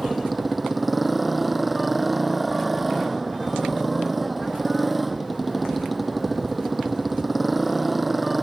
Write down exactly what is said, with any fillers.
(no speech)